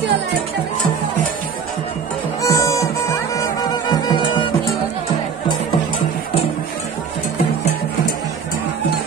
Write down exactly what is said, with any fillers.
(no speech)